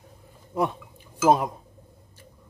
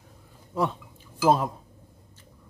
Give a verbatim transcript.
โอ้ฟวงครับ